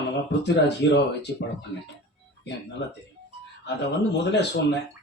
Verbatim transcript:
நம்ம பృథ్వీராஜ் ஹீரோவை வச்சு படம் பண்ணிட்டேன், எனக்கு நல்லா தெரியும். அதை வந்து முதலே சொன்னேன்,